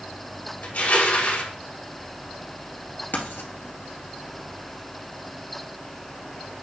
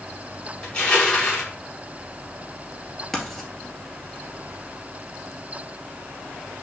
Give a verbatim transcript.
(no speech)